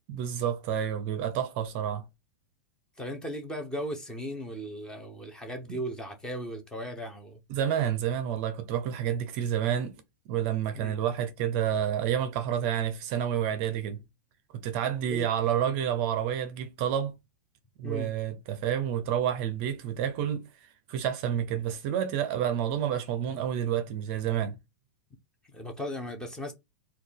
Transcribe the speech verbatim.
بالظبط، ايوه بيبقى تحفه بصراحه. طب انت ليك بقى في جو السمين وال... والحاجات دي والعكاوي والكوارع و... زمان زمان والله كنت باكل الحاجات دي كتير زمان. ولما كان مم. الواحد كده ايام الكحرطه يعني في ثانوي واعدادي كده، كنت تعدي ايه. على الراجل ابو عربيه تجيب طلب مم. وانت فاهم وتروح البيت وتاكل. مفيش احسن من كده. بس دلوقتي لا، بقى الموضوع ما بقاش مضمون قوي دلوقتي، مش زي زمان. بطل... يعني بس